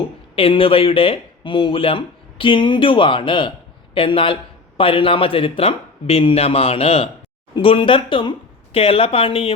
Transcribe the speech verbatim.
എന്നിവയുടെ മൂലം കിൻഡുവാണ്. എന്നാൽ പരിണാമ ചരിത്രം ഭിന്നമാണ്. ഗുണ്ടർട്ടും കേരളപാണിയും